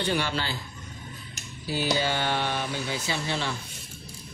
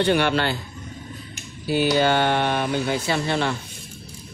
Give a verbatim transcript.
trường hợp này thì mình phải xem xem nào.